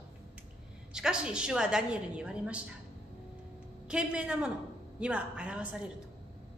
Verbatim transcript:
しかし主はダニエルに言われました。賢明なものには表されると。